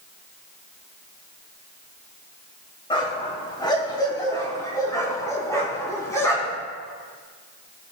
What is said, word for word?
(no speech)